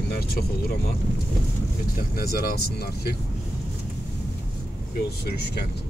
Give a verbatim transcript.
Günler çok olur ama mütləq nəzərə alsınlar ki, yol sürüşkən.